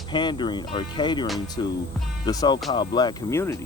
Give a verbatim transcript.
pandering or catering to the so-called black community.